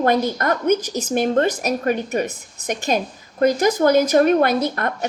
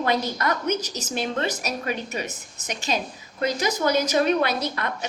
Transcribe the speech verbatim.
winding up, which is members and creditors. Second, creditors voluntarily winding up a